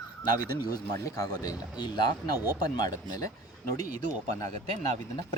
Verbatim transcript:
ನಾವು ಇದನ್ನು ಯೂಸ್ ಮಾಡಲಿಕ್ಕೆ ಆಗೋದೇ ಇಲ್ಲ. ಈ ಲಾಕ್ನ ಓಪನ್ ಮಾಡಿದ್ಮೇಲೆ ನೋಡಿ ಇದು ಓಪನ್ ಆಗುತ್ತೆ. ನಾವು ಇದನ್ನು